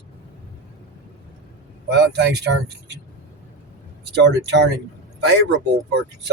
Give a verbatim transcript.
Well, things turned started turning favorable for